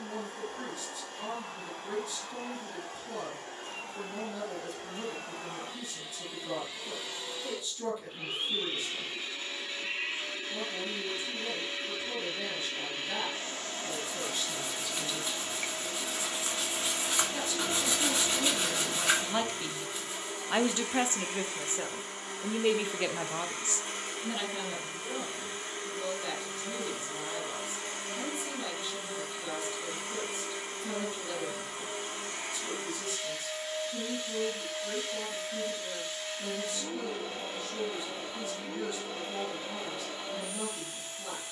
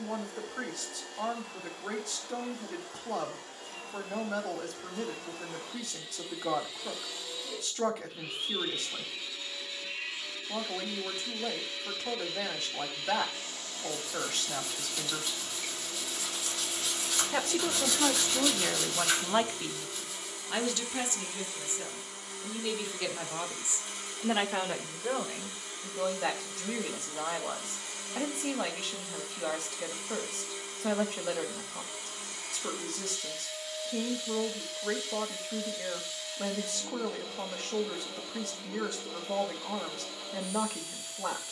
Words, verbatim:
One of the priests, armed with a great stone-headed club, for no metal is permitted within the precincts of the god Crook, struck at him furiously. Luckily, you were too late, for Toga vanished like that. Old Terror snapped his fingers. Perhaps you don't know how extraordinarily one can like me. I was depressed and adrift myself, and you made me forget my bobbies. And then I found out you were going, going back to dreaminess where I was. I didn't see why you shouldn't have a few hours together first, so I left your letter in my pocket. For resistance, King hurled his great body through the air, landed squarely upon the shoulders of the priest nearest the revolving arms, and knocking him flat.